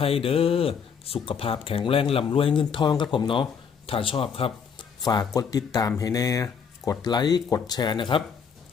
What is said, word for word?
ให้เด้อสุขภาพแข็งแรงร่ำรวยเงินทองครับผมเนาะถ้าชอบครับฝากกดติดตามให้แน่กดไลค์กดแชร์นะครับ